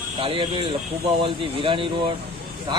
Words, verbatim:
કાળિયાબેન લખુબાવલથી Virani road